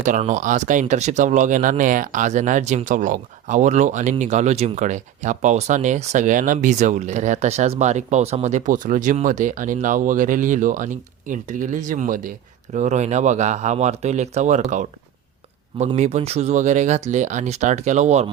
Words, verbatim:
मित्रांनो आज काय इंटर्नशिपचा व्लॉग येणार नाही, आज येणार जिमचा व्लॉग। आवरलो आणि निघालो जिमकडे। ह्या पावसाने सगळ्यांना भिजवले। तर ह्या तशाच बारीक पावसामध्ये पोचलो जिममध्ये आणि नाव वगैरे लिहिलो आणि एंट्री केली जिममध्ये। तर रोहिणा बघा हा मारतोय लेगचा वर्कआउट। मग मी पण शूज वगैरे घातले आणि स्टार्ट केला वॉर्म